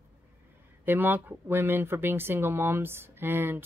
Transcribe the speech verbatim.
They mock women for being single moms and